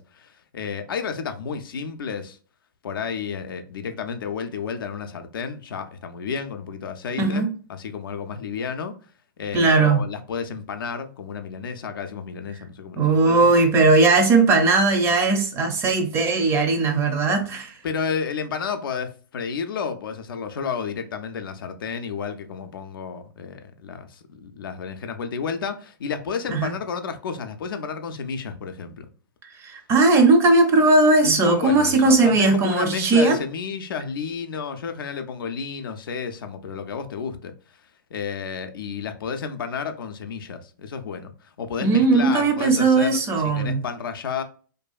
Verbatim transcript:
Eh, hay recetas muy simples, por ahí eh, directamente vuelta y vuelta en una sartén, ya está muy bien, con un poquito de aceite, uh-huh. así como algo más liviano. Eh, claro. Las puedes empanar como una milanesa, acá decimos milanesa, no sé cómo. Uy, pero ya ese empanado ya es aceite y harinas, ¿verdad? Pero el, el empanado podés freírlo o podés hacerlo, yo lo hago directamente en la sartén, igual que como pongo eh, las, las berenjenas vuelta y vuelta, y las podés empanar Ajá. con otras cosas, las podés empanar con semillas, por ejemplo. Ay, nunca había probado eso. ¿Cómo Bueno, así con eso es semillas? como ¿Como una mezcla de chía? semillas, lino, yo en general le pongo lino, sésamo, pero lo que a vos te guste. Eh, y las podés empanar con semillas, eso es bueno. O podés Mm, nunca mezclar, había podés pensado hacer, si eso. querés pan rallado,